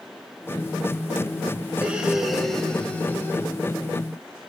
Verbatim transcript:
(no speech)